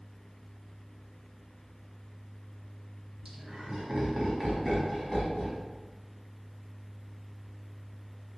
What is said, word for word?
(no speech)